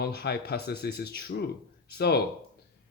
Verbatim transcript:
hypothesis is true. So